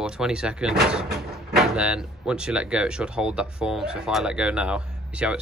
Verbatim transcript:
for twenty seconds, and then once you let go, it should hold that form. So if I let go now, you see how it's